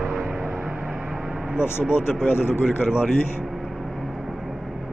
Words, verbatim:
Chyba w sobotę pojadę do Góry Kalwarii.